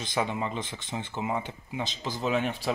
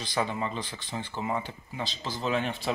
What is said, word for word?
Że SADA anglosaksojską ma te nasze pozwolenia w celu